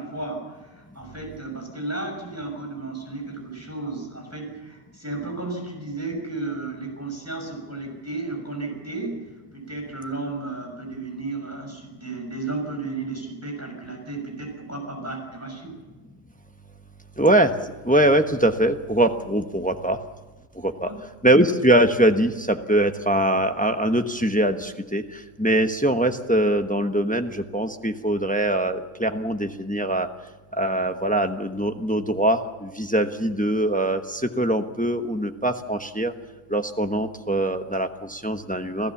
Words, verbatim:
En fait, parce que là, tu viens encore de mentionner quelque chose. En fait, c'est un peu comme si tu disais que les consciences connectées, connectées peut-être l'homme peut devenir, des, des hommes peuvent devenir des supercalculateurs, peut-être pourquoi pas battre des machines. Ouais, ouais, ouais, tout à fait. Pourquoi, pourquoi pas? Pourquoi pas? Mais oui, tu as, tu as dit, ça peut être un, un autre sujet à discuter. Mais si on reste dans le domaine, je pense qu'il faudrait euh, clairement définir euh, euh, voilà, nos, nos droits vis-à-vis de euh, ce que l'on peut ou ne pas franchir lorsqu'on entre euh, dans la conscience d'un humain.